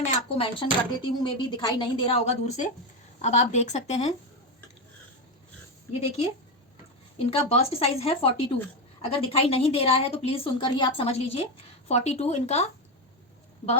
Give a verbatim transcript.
मैं आपको मेंशन कर देती हूँ, मे भी दिखाई नहीं दे रहा होगा दूर से। अब आप देख सकते हैं, ये देखिए इनका बस्ट साइज है फोर्टी टू। अगर दिखाई नहीं दे रहा है तो प्लीज सुनकर ही आप समझ लीजिए, फोर्टी टू इनका